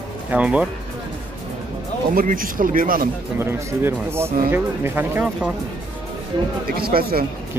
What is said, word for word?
Kami bor? o'n bir ming uch yuz qilib bermadim. o'n bir ming uch yuz bermasiz. Aka, mexanikami, avtomatmi? Ekspertiza.